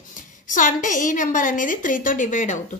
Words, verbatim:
So అంటే ఈ number అనేది త్రీతో డివైడ్ అవుతుంది.